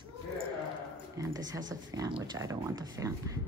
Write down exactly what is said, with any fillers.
And this has a fan, which I don't want the fan.